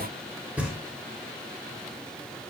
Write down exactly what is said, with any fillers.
(no speech)